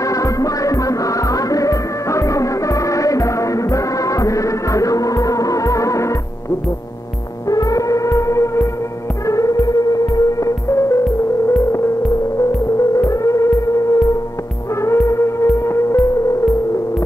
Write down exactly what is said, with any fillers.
(no speech)